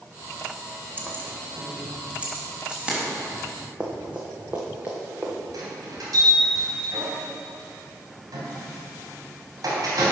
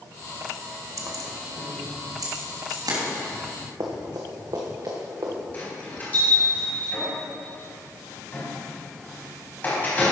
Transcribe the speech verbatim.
(no speech)